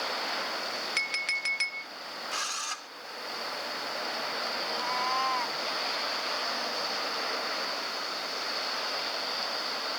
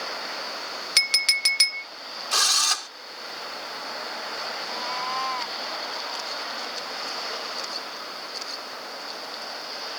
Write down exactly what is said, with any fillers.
(no speech)